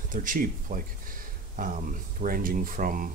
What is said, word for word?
they're cheap, like um, ranging from